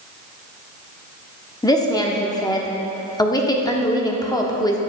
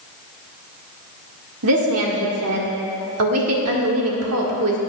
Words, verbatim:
This man, he said, a weeping, unbelieving pope who is